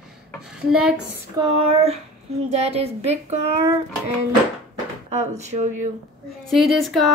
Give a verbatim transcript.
flex car, that is big car, and I will show you. See this car?